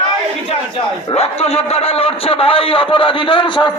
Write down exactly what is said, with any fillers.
রক্ত যোদ্ধারা লড়ছে ভাই, অপরাধীদের শাস্তি